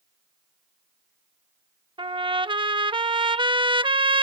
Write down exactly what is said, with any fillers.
(no speech)